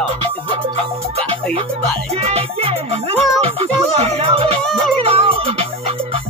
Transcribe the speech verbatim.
is what I'm talking about. Hey, everybody. Yeah, yeah. Let's go. Check it out. Check it out.